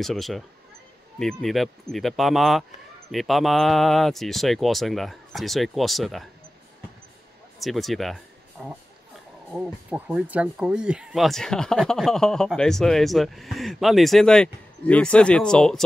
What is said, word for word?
是不是？你你的你的爸妈，你爸妈几岁过生的？几岁过世的？记不记得？哦，我不会讲国语。抱歉，没事没事。那你现在你自己走走。